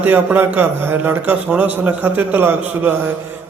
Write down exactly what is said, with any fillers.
ਤੇ ਆਪਣਾ ਘਰ ਹੈ। ਲੜਕਾ ਸੋਹਣਾ ਸੁਨੱਖਾ ਤੇ ਤਲਾਕਸ਼ੁਦਾ ਹੈ।